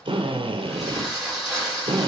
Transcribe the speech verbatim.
(no speech)